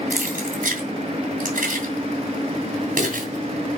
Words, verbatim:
(no speech)